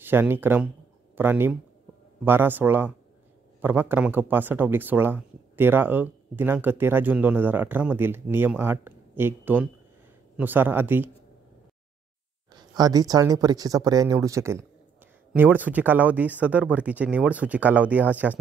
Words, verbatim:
शनी क्रम प्राणिम बारा सोळा प्रभाग क्रमांक पासष्ट ऑब्लिक सोळा तेरा अ दिनांक तेरा जून दोन हजार अठरामधील नियम आठ एक दोन नुसार आधी आधी चाळणी परीक्षेचा पर्याय निवडू शकेल। निवड सूची कालावधी सदर भरतीचे निवड सूची कालावधी हा शासन